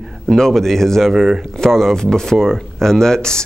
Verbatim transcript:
nobody has ever thought of before, and that's